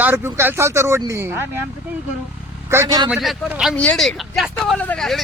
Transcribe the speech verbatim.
दारू पिऊन काय चालतं रोडनी आम्ही आमचं काही करू काय करू म्हणजे आम्ही येडे का जास्त बोलत